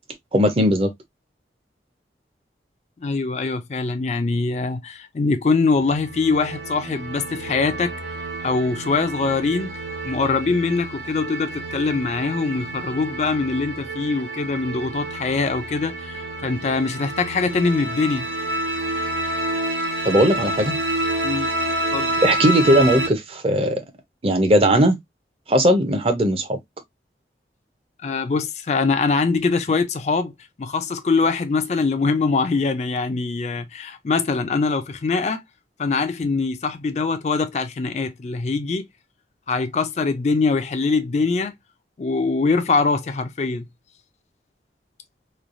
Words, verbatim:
هما اتنين بالظبط. ايوه ايوه فعلا، يعني آه، ان يكون والله في واحد صاحب بس في حياتك، او شويه صغيرين مقربين منك وكده، وتقدر تتكلم معاهم ويخرجوك بقى من اللي انت فيه وكده، من ضغوطات حياه او كده، فانت مش هتحتاج حاجه تاني من الدنيا. طب اقول لك على حاجه، مم. اتفضل. احكي لي كده موقف آه، يعني جدعنه حصل من حد من اصحابك. آه بص، انا انا عندي كده شويه صحاب، مخصص كل واحد مثلا لمهمه معينه، يعني آه مثلا انا لو في خناقه، فانا عارف ان صاحبي دوت هو ده بتاع الخناقات اللي هيجي هيكسر الدنيا ويحل لي الدنيا و- ويرفع راسي حرفيا.